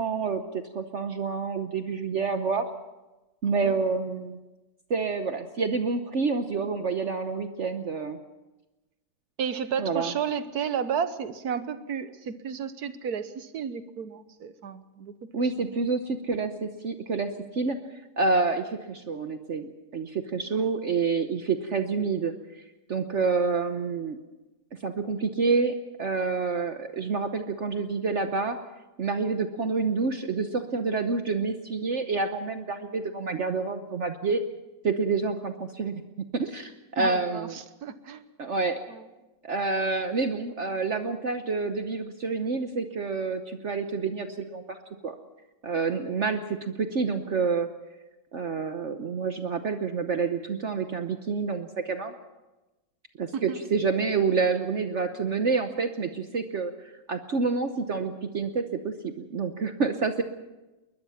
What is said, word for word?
heu, peut-être fin juin ou début juillet à voir. Mais, hem, c'est voilà, s'il y a des bons prix, on se dit: «Oh, on va y aller un long week-end», heu, Et il fait pas trop voilà. chaud l'été là-bas? C'est c'est un peu plus, c'est plus au sud que la Sicile du coup, non? C'est, enfin, beaucoup plus Oui, c'est sud. plus au sud que la Sicile que la Sicile. Heu, il fait très chaud en été. Il fait très Ouais. chaud et il fait très humide. Donc, hem, c'est un peu compliqué. Heu, je me rappelle que quand je vivais là-bas, il m'arrivait de prendre une douche, de sortir de la douche, de m'essuyer et avant même d'arriver devant ma garde-robe pour m'habiller, j'étais déjà en train de transpirer. Ah Hem, mince. ouais. Ouais. Heu, mais bon, heu, l'avantage de de vivre sur une île, c'est que tu peux aller te baigner absolument partout, quoi. Heu, n Malte, c'est tout petit, donc heu heu, moi, je me rappelle que je me baladais tout le temps avec un bikini dans mon sac à main parce que tu sais jamais où la journée va te mener, en fait, mais tu sais que à tout moment, si tu as envie de piquer une tête, c'est possible. Donc heu, ça, c'est